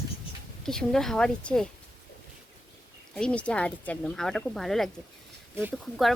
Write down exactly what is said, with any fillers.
কি সুন্দর হাওয়া দিচ্ছে, এই মিষ্টি হাওয়া দিচ্ছে, একদম হাওয়াটা খুব ভালো লাগছে। যেহেতু খুব গরম